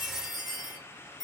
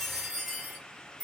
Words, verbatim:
(no speech)